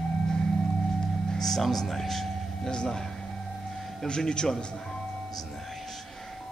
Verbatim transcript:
Сам знаєш? Не знаю. Я вже нічого не знаю. Знаєш.